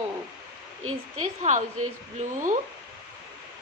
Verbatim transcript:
Is this house is blue?